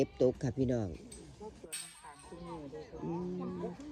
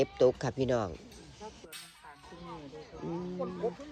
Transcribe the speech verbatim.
เก็บตกค่ะพี่น้อง